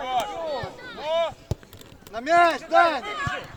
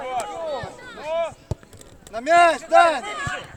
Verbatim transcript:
На м'яч, Дань!